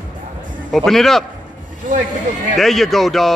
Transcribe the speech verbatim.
Open it up. There you go, dog.